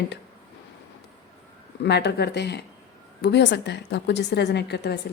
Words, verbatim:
Matter करते हैं वो भी हो सकता है। तो आपको जिससे रेजोनेट करता है वैसे